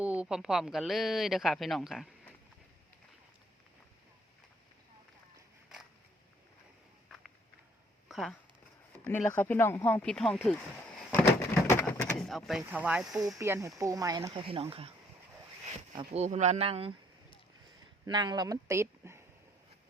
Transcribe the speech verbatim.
พร้อมๆกันเลยเด้อค่ะพี่น้องค่ะค่ะอันนี้แหละค่ะพี่น้องห้องพิษห้องถึกเอาไปถวายปูเปลี่ยนให้ปูใหม่นะคะพี่น้องค่ะปูเพิ่นว่านั่งนั่งแล้วมันติด